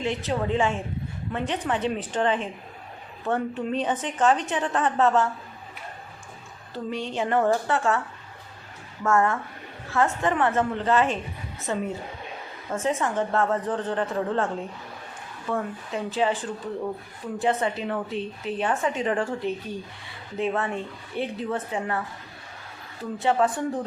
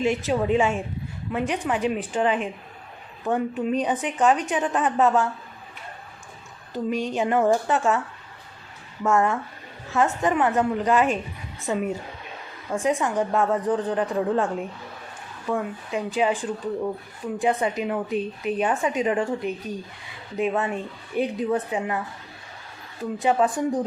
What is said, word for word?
निलेशचे वडील आहेत, म्हणजेच माझे मिस्टर आहेत. पण तुम्ही असे का विचारत आहात बाबा? तुम्ही यांना ओळखता का? बाळा, हाच तर माझा मुलगा आहे समीर, असे सांगत बाबा जोरजोरात रडू लागले. पण त्यांचे अश्रू पु तुमच्यासाठी नव्हते, ते यासाठी रडत होते की देवाने एक दिवस त्यांना तुमच्यापासून दूर